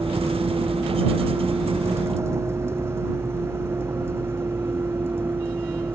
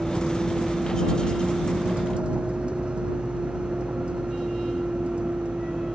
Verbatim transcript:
(no speech)